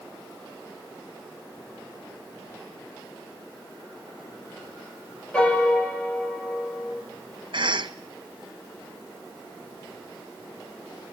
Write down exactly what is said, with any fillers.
(no speech)